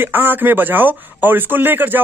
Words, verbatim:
आंख में बजाओ और इसको लेकर जाओ।